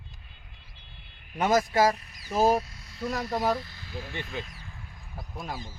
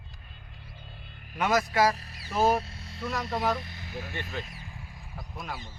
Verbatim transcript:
નમસ્કાર. તો શું નામ તમારું? જગદીશભાઈ. આખું નામ બોલો.